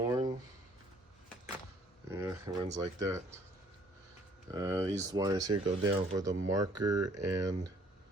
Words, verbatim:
horn. Yeah, it runs like that. Uh, these wires here go down for the marker and